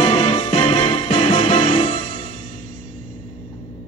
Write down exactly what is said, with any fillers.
(no speech)